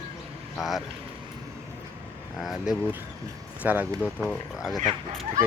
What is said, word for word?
আর লেবুর চারাগুলো তো আগে থেকে